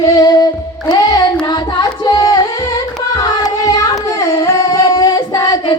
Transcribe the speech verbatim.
እናታችን ማርያም